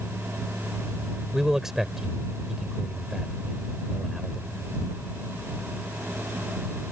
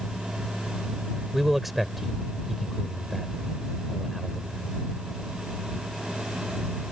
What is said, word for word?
We will expect you, he concluded with that and went out of the room.